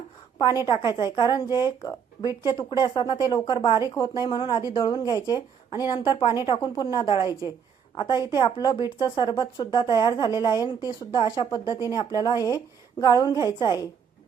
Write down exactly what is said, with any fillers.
पाणी टाकायचं आहे, कारण जे बीटचे तुकडे असतात ना ते लवकर बारीक होत नाही, म्हणून आधी दळून घ्यायचे आणि नंतर पाणी टाकून पुन्हा दळायचे. आता इथे आपलं बीटचं सरबत सुद्धा तयार झालेलं आहे आणि ते सुद्धा अशा पद्धतीने आपल्याला हे गाळून घ्यायचं आहे.